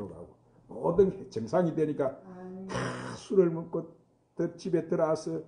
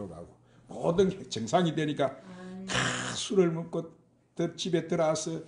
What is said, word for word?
하고 모든 게 정상이 되니까 다 술을 먹고 집에 들어와서